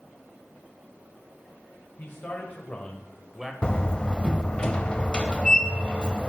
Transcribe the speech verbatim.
He started to run, whacked